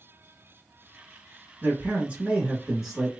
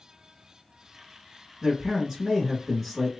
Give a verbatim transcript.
Their parents may have been slightly